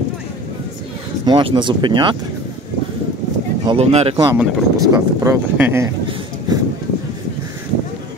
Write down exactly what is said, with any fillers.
Можна зупиняти. Головне рекламу не пропускати, правда?